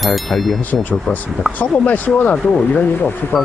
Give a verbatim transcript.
잘 관리하시면 좋을 것 같습니다. 사고만 시원하도 이런 일은 없을 것 같아요.